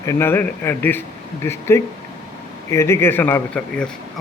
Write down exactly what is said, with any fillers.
என்னது டிஸ் district education officer. S